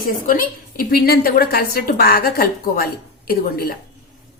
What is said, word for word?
వేసేసుకొని ఈ పిండి అంతా కూడా కలిసేటట్టు బాగా కలుపుకోవాలి. ఇదిగోండి ఇలా